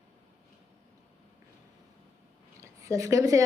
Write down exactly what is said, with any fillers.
subscribe ചെയ്യാൻ